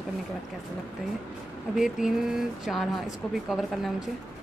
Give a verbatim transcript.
करने के बाद कैसा लगता है ये। अब ये तीन चार, हाँ इसको भी कवर करना है मुझे।